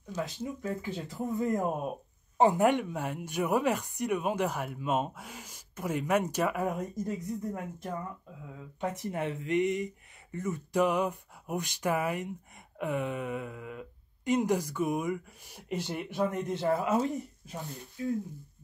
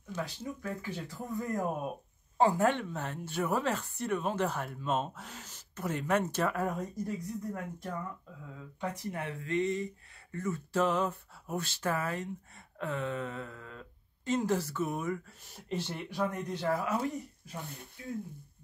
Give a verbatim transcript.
ma chenoupette que j'ai trouvée en, en Allemagne. Je remercie le vendeur allemand pour les mannequins. Alors, il existe des mannequins euh, Patinavé, Lutoff, Rustein, euh, Indusgol, et j'en ai, ai déjà... Ah oui, j'en ai une